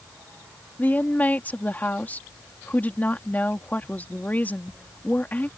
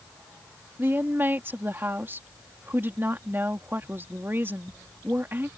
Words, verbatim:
The inmates of the house, who did not know what was the reason, were anxious.